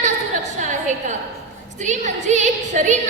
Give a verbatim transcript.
सुरक्षा आहे का? स्त्री म्हणजे एक शरीर